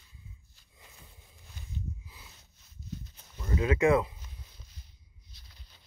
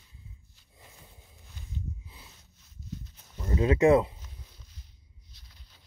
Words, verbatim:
Where did it go?